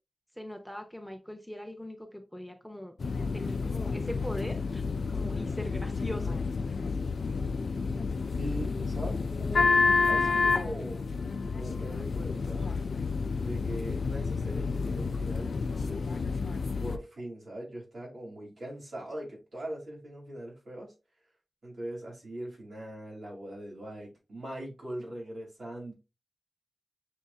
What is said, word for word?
se notaba que Michael sí era el único que podía como tener como ese poder como, y ser gracioso. Sí, ¿sabes? Por fin, ¿sabes? Yo estaba como muy cansado de que todas las series tengan finales feos. Entonces, así el final, la boda de Dwight, Michael regresando.